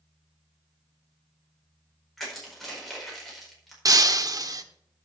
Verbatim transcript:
(no speech)